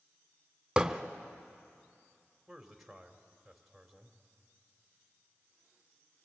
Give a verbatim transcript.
"Where is the tribe?" asked Tarzan.